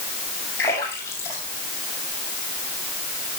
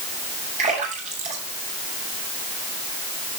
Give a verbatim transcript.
(no speech)